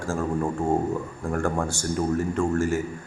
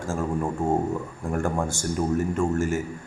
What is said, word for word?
നിങ്ങൾ മുന്നോട്ട് പോവുക. നിങ്ങളുടെ മനസ്സിൻ്റെ ഉള്ളിൻ്റെ ഉള്ളിൽ